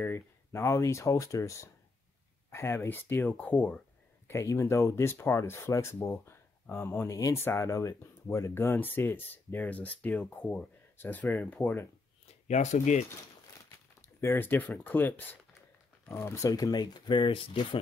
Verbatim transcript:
Now all these holsters have a steel core, okay, even though this part is flexible. Um, on the inside of it, where the gun sits, there is a steel core. So that's very important. You also get various different clips, um, so you can make various different